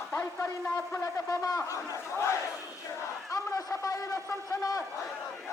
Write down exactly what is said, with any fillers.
পাইকারি না ফুলেতে বোমা আমরা সবাই রাসূল সেনা